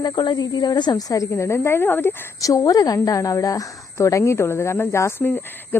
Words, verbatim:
എന്നൊക്കെയുള്ള രീതിയിൽ അവിടെ സംസാരിക്കുന്നുണ്ട്. എന്തായാലും അവർ ചോര കണ്ടാണ് അവിടെ തുടങ്ങിയിട്ടുള്ളത്. കാരണം ജാസ്മിൻ